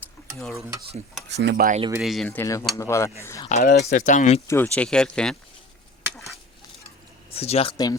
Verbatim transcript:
Yorgunsun. Şimdi bayılabileceğin telefonda falan. Arkadaşlar tam video çekerken sıcak dem